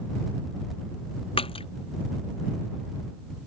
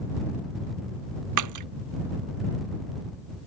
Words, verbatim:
(no speech)